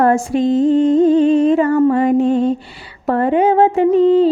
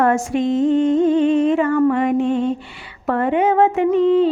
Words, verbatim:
શ્રી રામને પર્વતની